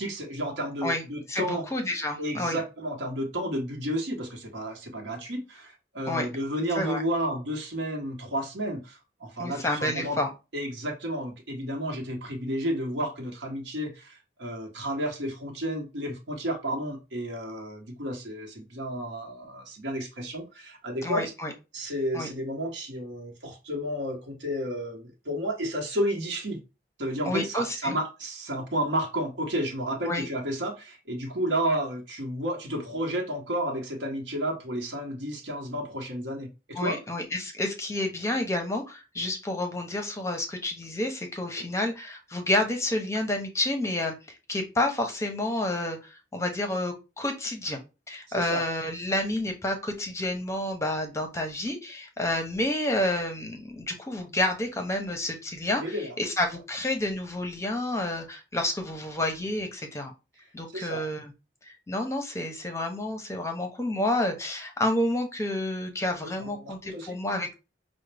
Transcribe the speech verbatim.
c'est je veux dire en termes de Oui, de c'est temps beaucoup déjà. Oui, exactement, en termes de temps, de budget aussi, parce que c'est pas c'est pas gratuit. oui, Heu, de venir c'est me vrai. voir deux semaines, trois semaines, enfin Oui, là, c'est tu un sors bel vraiment effort. exactement, donc évidemment, j'étais privilégié de voir que notre amitié, heu, traverse les frontières les frontières, pardon et heu, du coup, là, c'est c'est bien c'est bien l'expression adéquate. Oui, oui, C'est oui. c'est des moments qui ont fortement, heu, compté, heu, pour moi et ça solidifie. Ça veut dire, en fait, Oui, ça ça aussi. mar c'est un point marquant. OK, je me rappelle que Oui, tu as fait ça et du coup, là, heu, tu vois tu te projettes encore avec cette amitié-là pour les cinq, dix, quinze, vingt prochaines années. Et toi? oui, oui et ce et ce qui est bien également, juste pour rebondir sur, heu, ce que tu disais, c'est qu'au final, vous gardez ce lien d'amitié mais, heu, qui est pas forcément, heu, on va dire, heu, quotidien. C'est ça. Heu, l'ami n'est pas quotidiennement, bah, dans ta vie, heu, mais hem, du coup, vous gardez quand même ce petit lien Il est là, et ça c'est vous ça. crée de nouveaux liens, heu, lorsque vous vous voyez et cetera. C'est Donc ça. heu non, non, c'est c'est vraiment c'est vraiment cool. Moi, heu, un moment que qui a Et ça vraiment compté pour aussi. moi avec